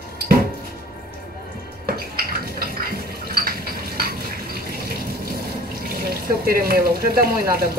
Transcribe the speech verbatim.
Все перемыла. Уже домой надо